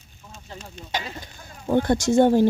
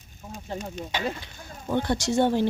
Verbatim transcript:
और खच्ची जा बहिणी